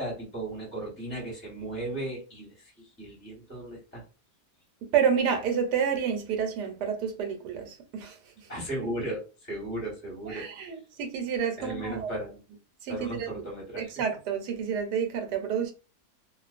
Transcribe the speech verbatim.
tipo una cortina que se mueve y decís, ¿y el viento dónde está? Pero mira, eso te daría inspiración para tus películas. Ah, seguro, seguro, seguro. Si quisieras Al menos como, para, si para unos quisieras, cortometrajes. exacto, si quisieras dedicarte a producir